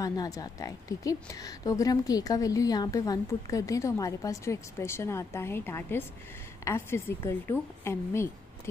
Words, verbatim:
One आ जाता है, ठीक है। तो अगर हम के का वैल्यू यहाँ पे वन पुट कर दें तो हमारे पास जो एक्सप्रेशन आता है that is F is equal to M A.